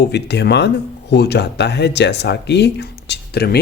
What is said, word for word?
विद्यमान हो जाता है, जैसा कि चित्र में